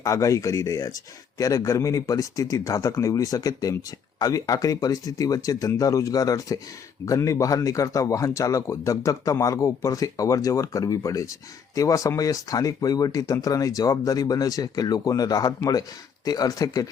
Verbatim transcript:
આગાહી કરી રહ્યા છે, ત્યારે ગરમીની પરિસ્થિતિ ધાતક નીવડી શકે તેમ છે। આવી આકરી પરિસ્થિતિ વચ્ચે ધંધા રોજગાર અર્થે ઘરની બહાર નીકળતા વાહન ચાલકો ધગધગતા માર્ગો ઉપરથી અવરજવર કરવી પડે છે। તેવા સમયે સ્થાનિક વહીવટી તંત્રની જવાબદારી બને છે કે લોકોને રાહત મળે તે અર્થે